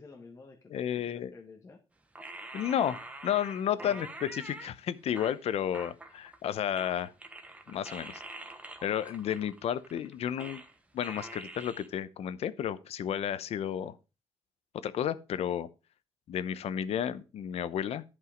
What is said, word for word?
¿Es lo mismo de que Eh, de ella? no, no, no tan específicamente igual, pero, o sea, más o menos. Pero de mi parte, yo no, bueno, mascaritas lo que te comenté, pero pues igual ha sido otra cosa, pero de mi familia, mi abuela.